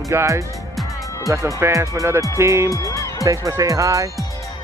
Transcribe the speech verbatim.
Guys, we got some fans from another team. Thanks for saying hi.